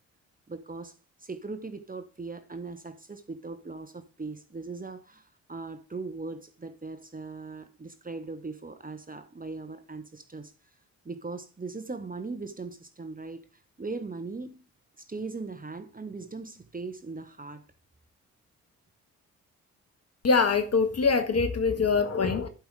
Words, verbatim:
because security without fear and a success without loss of peace. This is a uh, true words that were uh, described before as uh, by our ancestors, because this is a money wisdom system, right, where money stays in the hand and wisdom stays in the heart. Yeah, I totally agree with your point.